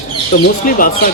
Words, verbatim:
तो मोस्टली बादशाह